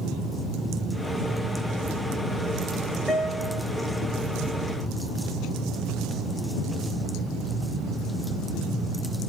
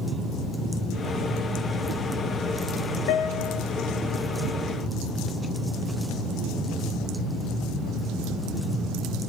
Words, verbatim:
(no speech)